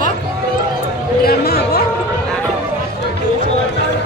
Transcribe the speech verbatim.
Drama apa?